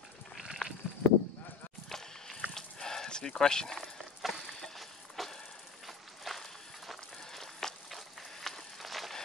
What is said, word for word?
That's a good question.